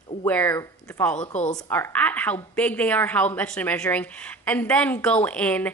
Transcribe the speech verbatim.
where the follicles are at, how big they are, how much they're measuring, and then go in